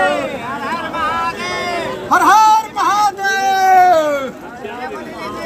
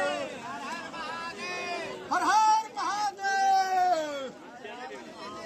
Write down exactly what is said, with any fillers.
हर हर